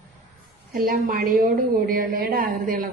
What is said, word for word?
എല്ലാം മണിയോട് കൂടിയുള്ള ആകൃതിയുള്ള